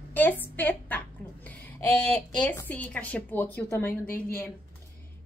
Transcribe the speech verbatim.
espetáculo. É, esse cachepô aqui, o tamanho dele é